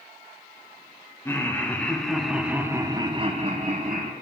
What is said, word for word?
(no speech)